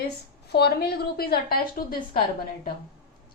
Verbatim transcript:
This formyl group is attached to this carbon atom.